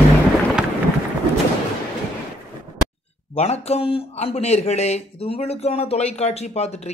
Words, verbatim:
வணக்கம் அன்பு நேயர்களே, இது உங்களுக்கான தொலைக்காட்சி பார்த்துட்டு